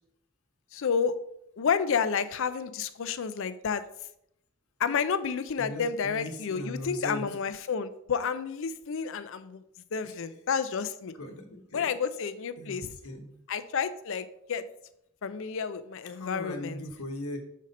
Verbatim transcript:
So when they are like having discussions like that, I might not be looking at them You directly, or listen you would and think I'm on observe. my phone, but I'm listening and I'm observing. That's just me. God, I When I beg. go to a new place, Listen. I try to like get familiar with my How would I do environment. for here?